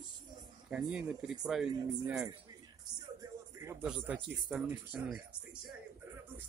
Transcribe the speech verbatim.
Коней на переправе не меняют. Вот даже таких стальных коней.